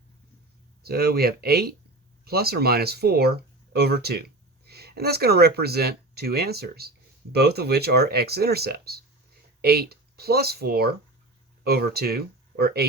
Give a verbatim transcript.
So we have eight plus or minus four over two. And that's going to represent two answers, both of which are x-intercepts. eight plus four over two, or eight